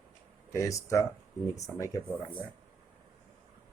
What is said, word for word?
டேஸ்ட்டாக இன்றைக்கி சமைக்க போகிறாங்க.